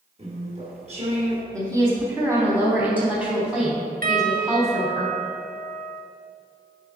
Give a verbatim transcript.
But he is put her on a lower intellectual plane. He is withheld from her.